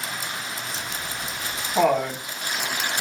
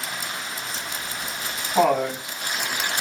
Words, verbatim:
Hi.